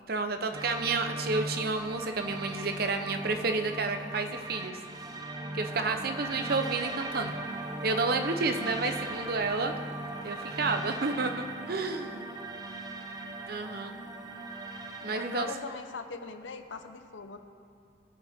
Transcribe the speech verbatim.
Pronto, tanto que a minha, eu tinha uma música que a minha mãe dizia que era a minha preferida, que era Pais e Filhos. Que eu ficava simplesmente ouvindo e cantando. Eu não lembro disso, né? Mas segundo ela, eu ficava. Uhum. Mas então... Eu também, sabe o que eu me lembrei? Passa de Fogo.